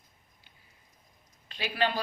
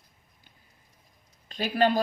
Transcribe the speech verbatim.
Trick number